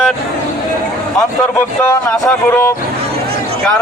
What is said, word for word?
অন্তর্ভুক্ত NASA group